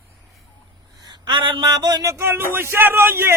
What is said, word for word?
আর মা বইনে কলু সে রয়ে